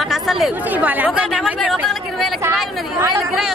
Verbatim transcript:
అసలు okay double bed ఒక ఇరవై వేల కిరాయి ఉన్నది ఇరవై వేల కిరాయి